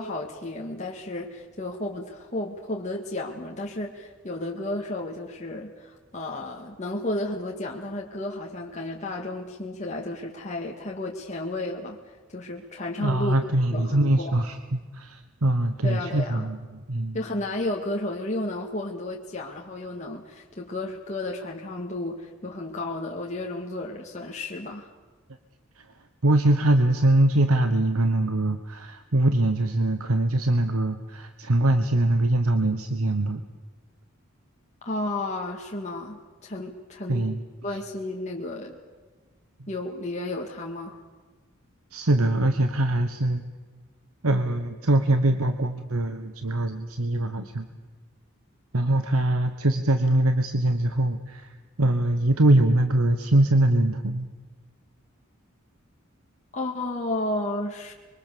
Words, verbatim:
好听，但是就获不获获不得奖嘛。但是有的歌手就是呃能获得很多奖，但是歌好像感觉大众听起来就是太太过前卫了吧，就是传唱度啊，对你这么一说，很高。嗯，对，对呀，对呀，确实，就嗯。很难有歌手就是又能获很多奖，然后又能就歌歌的传唱度又很高的，我觉得容祖儿算是吧。不过其实他人生最大的一个那个污点就是可能就是那个陈冠希的那个艳照门事件吧。啊，是吗？陈陈对，冠希那个有里面有他吗？是的，而且他还是呃照片被曝光的主要人之一吧，好像。然后他就是在经历那个事件之后，呃一度有那个轻生的念头。哦，是